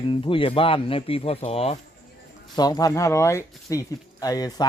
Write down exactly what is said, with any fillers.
เป็นผู้ใหญ่บ้านในปีพศสองพันห้าร้อยสี่สิบไอ้